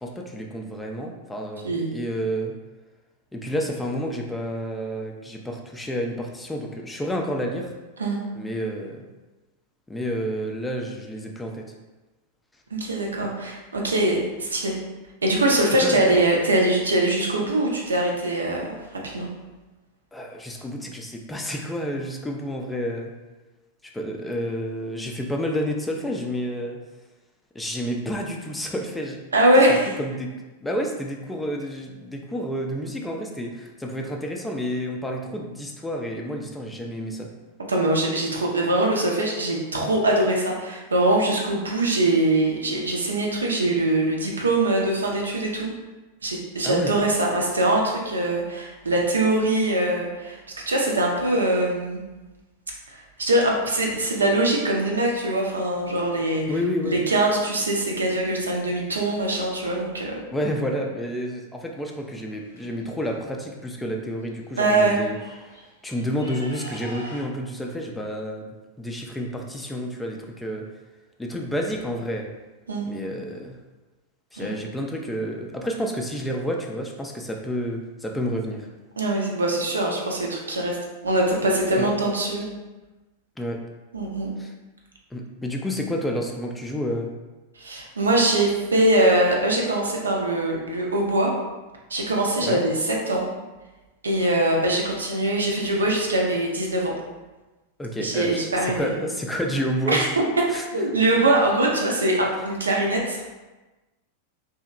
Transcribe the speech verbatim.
Je pense pas que tu les comptes vraiment. Enfin, et, euh, et puis là, ça fait un moment que j'ai pas, que j'ai pas retouché à une partition, donc euh, je saurais encore la lire, Hum. mais, euh, mais euh, là, je, je les ai plus en tête. Ok, d'accord. Ok, stylé. Et du coup, le solfège, t'es allé, t'es allé, t'y allé jusqu'au bout ou tu t'es arrêté euh, rapidement? Euh, jusqu'au bout, c'est que je sais pas c'est quoi euh, jusqu'au bout en vrai. euh. Je sais pas, euh, j'ai fait pas mal d'années de solfège, mais euh, j'aimais pas du tout le solfège. Ah C'était un ouais? peu comme des. Bah ouais, c'était des cours, euh, de, des cours euh, de musique en vrai, c'était, ça pouvait être intéressant, mais on parlait trop d'histoire, et moi, l'histoire, j'ai jamais aimé ça. Attends, mais j'ai j'ai trop, mais vraiment le solfège, j'ai trop adoré ça. Genre, vraiment jusqu'au bout, j'ai j'ai j'ai saigné le truc, j'ai eu le, le diplôme de fin d'études et tout. J'ai Ah ouais. J'adorais ça. Moi, c'était vraiment un truc, euh, la théorie. euh, parce que tu vois, c'était un peu. euh, je dirais, un- c'est c'est de la logique comme des maths, tu vois. Enfin, genre les, Oui, oui, ouais. les quintes, tu sais, c'est quatre virgule cinq demi-tons, machin, tu vois. Donc, euh, Ouais, voilà. Mais en fait, moi, je crois que j'aimais, j'aimais trop la pratique plus que la théorie. Du coup, genre, je me disais, ouais, tu me demandes aujourd'hui ce que j'ai retenu un peu du solfège, bah, déchiffrer une partition, tu vois, des trucs, euh, les trucs basiques en vrai. Mais hum, euh, puis, euh, j'ai plein de trucs. euh, Après, je pense que si je les revois, tu vois, je pense que ça peut, ça peut me revenir. ah ouais, c'est bah, c'est sûr, hein, je pense qu'il y a des trucs qui restent. On a passé tellement de temps dessus. Ouais. Ouais. Mhm. Mm. Mais du coup, c'est quoi, toi, l'instrument que tu joues euh Moi, j'ai fait, euh, j'ai commencé par le, le hautbois. J'ai commencé, Ouais. j'avais sept ans. Et euh, bah, j'ai continué, j'ai fait du bois jusqu'à mes dix-neuf ans. Ok. euh, J'ai j'ai pas c'est quoi, arrêté. c'est quoi du hautbois? Le hautbois, en gros, tu vois, c'est un- une clarinette.